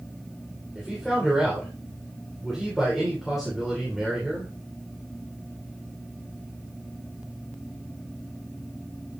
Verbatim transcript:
If he found her out, would he by any possibility marry her?